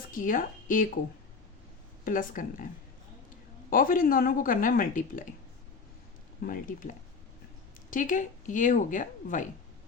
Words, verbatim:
किया ए को प्लस करना है और फिर इन दोनों को करना है मल्टीप्लाई मल्टीप्लाई ठीक है, ये हो गया y।